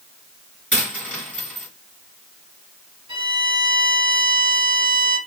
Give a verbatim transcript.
(no speech)